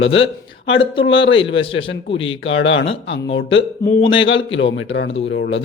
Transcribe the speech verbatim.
ഉള്ളത്. അടുത്തുള്ള railway station കുരിക്കാടാണ്. അങ്ങോട്ട് മൂന്നേകാൽ കിലോമീറ്ററാണ് ദൂരമുള്ളത്.